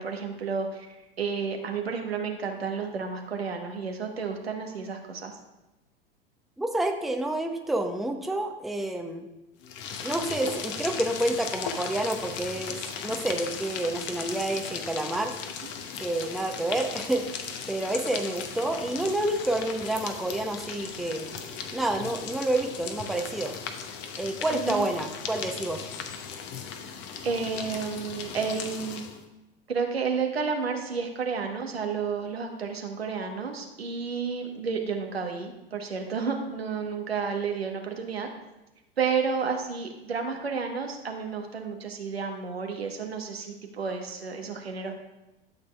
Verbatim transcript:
Por ejemplo, eh, a mí, por ejemplo, me encantan los dramas coreanos y eso, ¿te gustan así esas cosas? Vos sabés que no he visto mucho, eh, no sé, s- creo que no cuenta como coreano porque es, no sé de qué nacionalidad es el calamar, que nada que ver, pero ese me gustó y no, no he visto algún drama coreano así que, nada, no, no lo he visto, no me ha parecido. Eh, ¿cuál está buena? ¿Cuál decís vos? Em, el- Creo que el del calamar sí es coreano, o sea, lo- los actores son coreanos y yo, yo nunca vi, por cierto, no, nunca le di una oportunidad, pero así, dramas coreanos a mí me gustan mucho así de amor y eso, no sé si tipo es, esos géneros